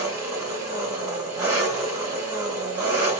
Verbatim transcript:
(no speech)